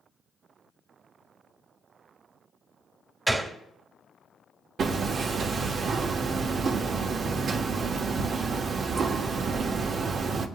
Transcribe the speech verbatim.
(no speech)